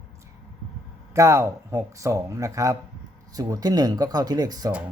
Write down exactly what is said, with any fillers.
เก้า หก สองนะครับสูตรที่หนึ่งก็เข้าที่เลขสอง